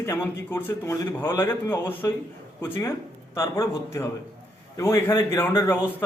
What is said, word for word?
কেমন কি করছে তোমার যদি ভালো লাগে তুমি অবশ্যই কোচিংয়ে তারপরে ভর্তি হবে। এবং এখানে গ্রাউন্ডের ব্যবস্থা